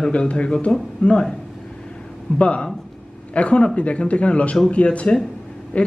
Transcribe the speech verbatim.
কাছে থাকে কত নয়। বা এখন আপনি দেখেন তো এখানে লসাগু কি আছে,